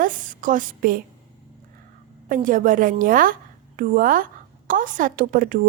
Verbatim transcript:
plus cos B. Penjabarannya dua cos satu per dua